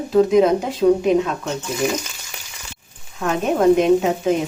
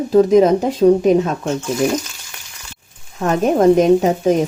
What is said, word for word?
ತುರಿದಿರೋಂಥ ಶುಂಠಿನ ಹಾಕ್ಕೊಳ್ತಿದ್ದೀನಿ. ಹಾಗೆ ಒಂದು ಎಂಟು ಹತ್ತು